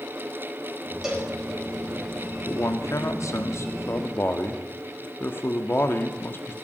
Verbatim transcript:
One cannot sense without a body, therefore the body must be